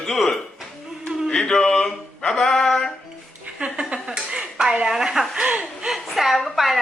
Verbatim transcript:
Good. Eat them. Bye bye. ไปแล้วนะคะแซมก็ไปแล้ว